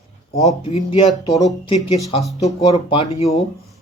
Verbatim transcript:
of ইন্ডিয়ার তরফ থেকে স্বাস্থ্যকর পানীয়